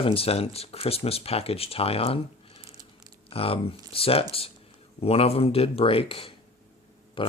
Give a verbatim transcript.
seven cent Christmas package tie-on um, set. One of them did break, but